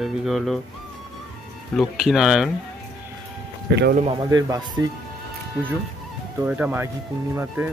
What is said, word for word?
এদিকে হলো লক্ষ্মীনারায়ণ, এটা হলো আমাদের বার্ষিক পুজো। তো এটা মাঘী পূর্ণিমাতে